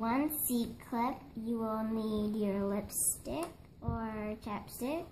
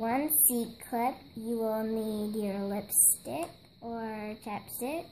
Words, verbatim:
one C-clip, you will need your lipstick or chapstick,